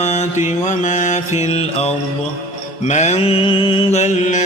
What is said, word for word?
وما في الأرض من ذا